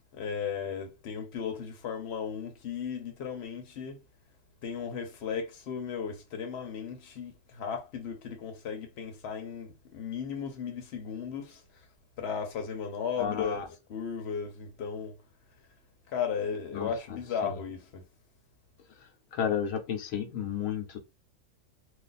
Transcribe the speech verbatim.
É, tem um piloto de Fórmula um que literalmente tem um reflexo, meu, extremamente rápido, que ele consegue pensar em mínimos milissegundos para fazer Ah, manobras, curvas. Então, cara, é- eu acho nossa, bizarro sim. isso. Cara, eu já pensei muito